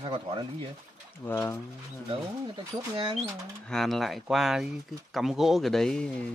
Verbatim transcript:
Hai con thỏ đang đứng dưới. Vâng. Đấu người ta chốt ngang. Hàn lại qua đi, cứ cắm gỗ cái đấy.